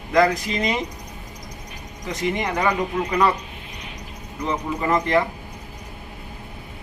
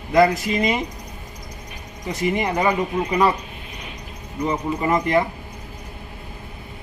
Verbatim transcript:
Dari sini ke sini adalah dua puluh knot. dua puluh knot ya.